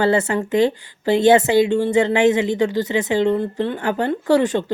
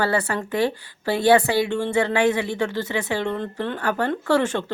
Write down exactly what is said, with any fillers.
मला सांगते. पण या साईडहून जर नाही झाली तर दुसऱ्या साईडहून पण आपण करू शकतो.